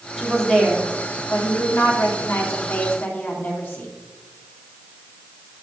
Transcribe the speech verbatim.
She was there, but he could not recognize a face that he had never seen.